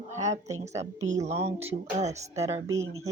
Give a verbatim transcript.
have things that belong to us that are being hidden.